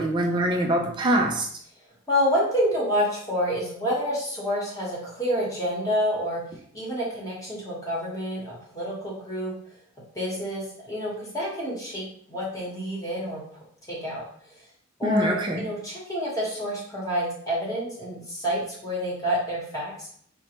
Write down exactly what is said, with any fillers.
when learning about the past? Well, one thing to watch for is whether a source has a clear agenda or even a connection to a government, a political group, a business, you know, because that can shape what they leave in or p- take out. Mm, Or, you okay. know, checking if the source provides evidence and cites where they got their facts